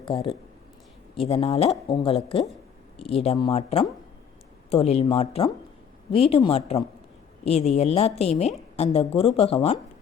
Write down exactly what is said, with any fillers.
இருக்காரு. இதனால் உங்களுக்கு இடம் மாற்றம், தொழில் மாற்றம், வீடு மாற்றம் இது எல்லாத்தையுமே அந்த குரு பகவான்